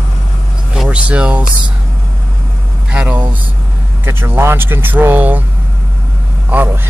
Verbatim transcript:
door sills, pedals, got your launch control, auto